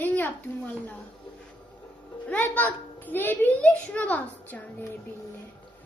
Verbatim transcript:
Ben yaptım valla. Ömer bak L bir ile şuna basacaksın L bir ile.